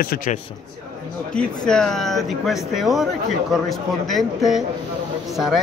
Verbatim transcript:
Che è successo? Notizia di queste ore che il corrispondente sarebbe